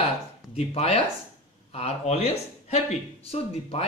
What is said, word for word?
The pious are always happy. So the pious